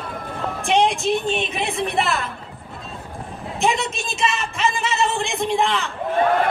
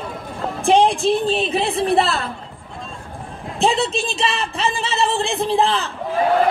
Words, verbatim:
제 지인이 그랬습니다. 태극기니까 가능하다고 그랬습니다.